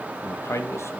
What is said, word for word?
Kindness